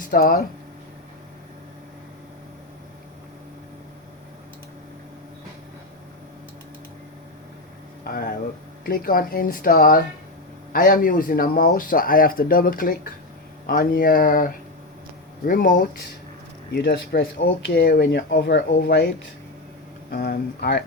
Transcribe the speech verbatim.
star alright, we'll click on install. I am using a mouse, so I have to double click on your remote. You just press OK when you hover over it, um, or